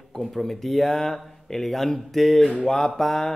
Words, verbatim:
comprometida, elegante, guapa.